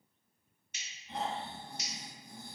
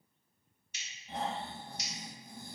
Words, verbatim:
(no speech)